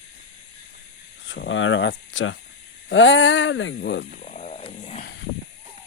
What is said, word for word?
আর আচ্ছা